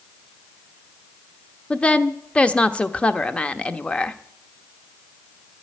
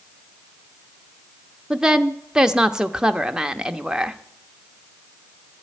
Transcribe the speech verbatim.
But then, there's not so clever a man anywhere.